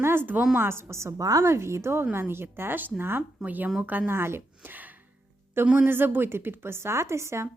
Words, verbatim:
мене з двома способами відео в мене є теж на моєму каналі. Тому не забудьте підписатися,